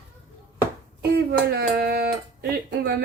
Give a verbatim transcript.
Et voilà. Et on va mettre